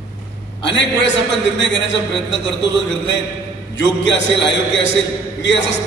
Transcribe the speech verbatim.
अनेक वेळेस आपण निर्णय घेण्याचा प्रयत्न करतो, जो निर्णय योग्य असेल अयोग्य असेल मी याचा